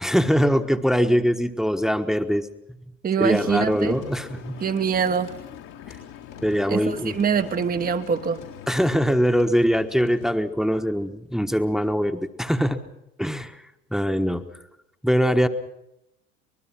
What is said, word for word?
O que por ahí llegues y todos sean verdes. Sería raro, ¿no? Imagínate, qué miedo. Sería Eso sí muy, me deprimiría un poco. pero sería chévere también conocer un, un ser humano verde. Ay, no. Bueno, Ariel,